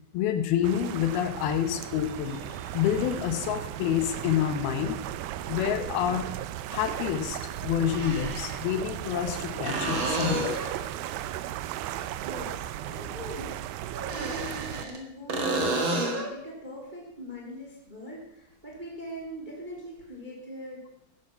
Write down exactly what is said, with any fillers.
We are dreaming with our eyes open, building a soft place in our mind where our happiest version lives, waiting for us to catch it somewhere. Uh, we can't create a perfect minimalist world, but we can definitely create a